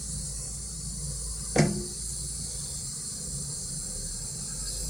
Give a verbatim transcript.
(no speech)